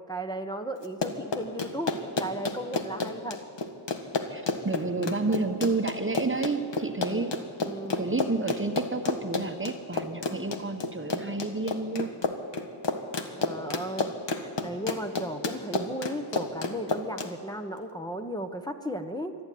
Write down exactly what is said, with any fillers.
Cái đấy nó gợi ý cho chị trên YouTube. Cái đấy công nhận là hay thật. Đợt vừa rồi ba mươi tháng tư đại lễ đấy, chị thấy clip ở trên TikTok các thứ là ghép và nhạc người yêu con, trời ơi hay điên luôn. Trời ơi, đấy nhưng mà kiểu cũng thấy vui ý, kiểu cái nền âm nhạc Việt Nam nó cũng có nhiều cái phát triển ấy.